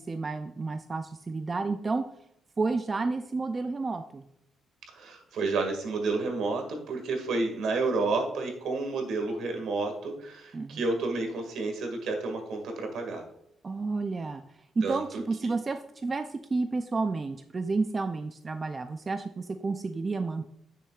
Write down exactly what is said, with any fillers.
ser mais, mais fácil se lidar, então foi já nesse modelo remoto? Foi já nesse modelo remoto, porque foi na Europa e com um modelo remoto que Hum. eu tomei consciência do que é ter uma conta para pagar. Olha, então, Tanto tipo, se que você tivesse que ir pessoalmente, presencialmente trabalhar, você acha que você conseguiria manter